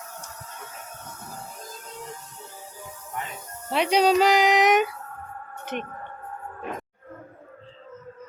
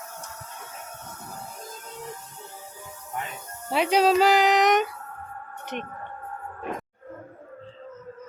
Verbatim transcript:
হয়েছে মামা ঠিক।